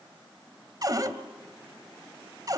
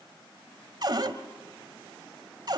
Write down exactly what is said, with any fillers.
(no speech)